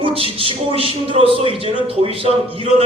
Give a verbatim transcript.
지치고 힘들었어. 이제는 더 이상 일어날